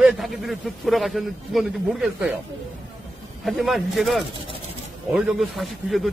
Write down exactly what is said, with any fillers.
왜 자기들이 돌아가셨는지 죽었는지 모르겠어요. 하지만 이제는 어느 정도 사실 그게도